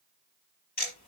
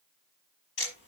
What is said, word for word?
(no speech)